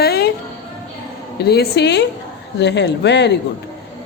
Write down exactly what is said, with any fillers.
रे से रहेल, वेरी गुड।